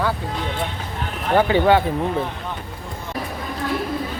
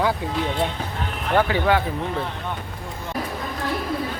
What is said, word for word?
આખી દે રાખડી રાખી મુંબઈ